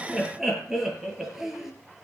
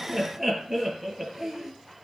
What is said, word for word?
(no speech)